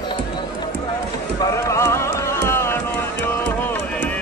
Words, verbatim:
परवान